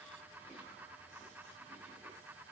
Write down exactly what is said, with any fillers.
(no speech)